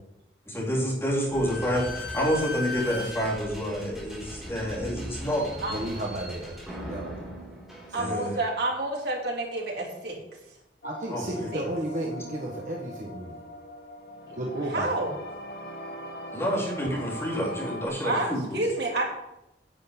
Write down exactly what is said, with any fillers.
So this is this is scores a five. I'm also going to give it a five as well. It's, yeah, it's, it's not. Um, you have that rating. Yeah. I'm also I'm also going to give it a six. I think oh, six is the only rating we give her for everything. How? No, she's been given three. Like, she, she, excuse me. I,